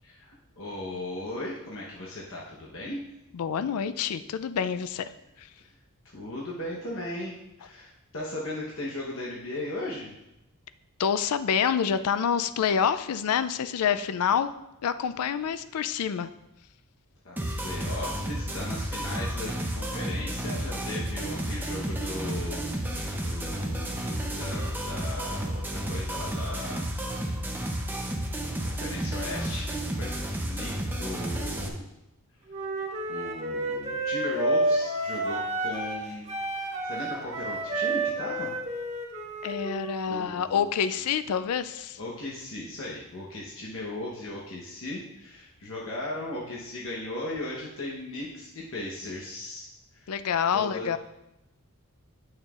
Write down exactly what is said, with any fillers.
Oi, como é que você tá? Tudo bem? Boa noite, tudo bem e você? Tudo bem também. Tá sabendo que tem jogo da N B A hoje? Tô sabendo, já tá nos playoffs, né? Não sei se já é final, eu acompanho mais por cima. Tá nos playoffs, tá nas finais da conferência. Já teve o jogo do, da, da outra coisa lá da Conferência Oeste. Foi o, o Timberwolves jogou com. Você lembra qual que era o outro time que tava? Era O K C, talvez? O O K C, isso aí. O O K C, Timberwolves e o O K C jogaram, o O K C ganhou e hoje tem Knicks e Pacers. Legal, legal. Toda,